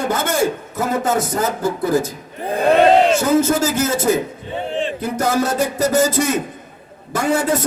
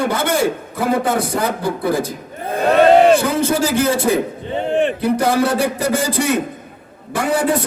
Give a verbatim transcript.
ভাবে ক্ষমতার স্বাদ ভোগ করেছে, সংসদে গিয়েছে, কিন্তু আমরা দেখতে পেয়েছি বাংলাদেশ